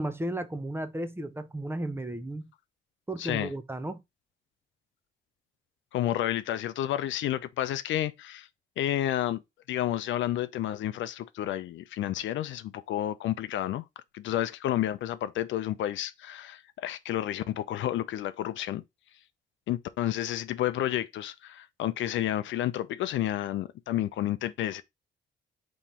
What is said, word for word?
formación en la Comuna tres y otras comunas en Medellín, porque Sí, en Bogotá no. como rehabilitar ciertos barrios. Sí, lo que pasa es que, eh, digamos, ya hablando de temas de infraestructura y financieros, es un poco complicado, ¿no? Porque tú sabes que Colombia, pues aparte de todo, es un país eh, que lo rige un poco lo, lo que es la corrupción. Entonces, ese tipo de proyectos, aunque serían filantrópicos, serían también con intereses